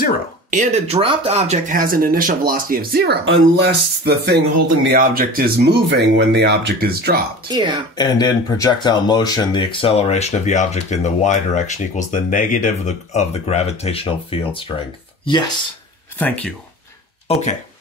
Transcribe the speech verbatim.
zero. And a dropped object has an initial velocity of zero. Unless the thing holding the object is moving when the object is dropped. Yeah. And in projectile motion, the acceleration of the object in the y direction equals the negative of the, of the gravitational field strength. Yes. Thank you. Okay.